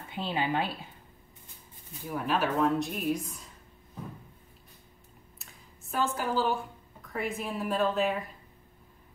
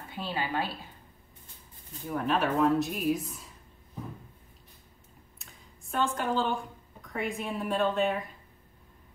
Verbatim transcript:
paint, I might do another one, geez. Cell's got a little crazy in the middle there.